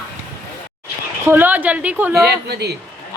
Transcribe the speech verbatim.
खोलो जल्दी खोलो।